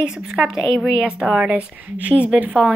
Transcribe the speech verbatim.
Subscribe to Avery as the artist. She's been following